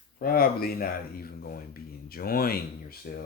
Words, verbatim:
probably not even going to be enjoying yourself